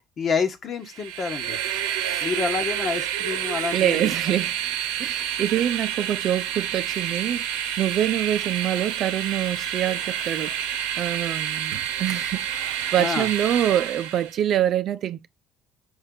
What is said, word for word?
ఈ ice creams తింటారండి. మీరు అలాగేమైనా ఐస్ క్రీమ్ లేదు. అలాంటివేమైనా లేదు. ఇది నాకొక జోక్ గుర్తొచ్చింది. 'నువ్వే నువ్వే' సినిమాలో తరుణ్ శ్రియకి చెప్తాడు. ఆహ్, ఆ! వర్షంలో బజ్జీలు ఎవరైనా తింట్